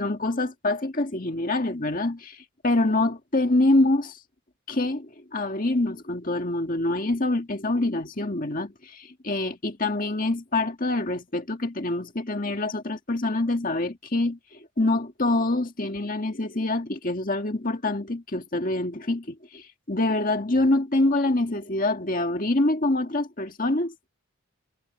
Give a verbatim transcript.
Son cosas básicas y generales, ¿verdad? Pero no tenemos que abrirnos con todo el mundo, no hay esa, esa obligación, ¿verdad? Eh, y también es parte del respeto que tenemos que tener las otras personas de saber que no todos tienen la necesidad y que eso es algo importante que usted lo identifique. De verdad, yo no tengo la necesidad de abrirme con otras personas